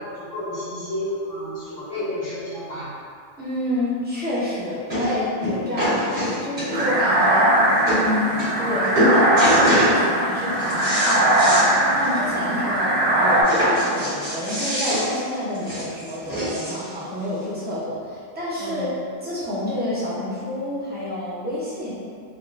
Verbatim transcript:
足够的信息和所谓的社交吧。嗯，确实，我也有这样的感觉，就是自我感觉，嗯，如果是在外界的社群还是很少的。像之前可能呃我连现在到现在跟你说的时候，我的小账号都没有注册过，但是嗯自从这个小红书还有微信。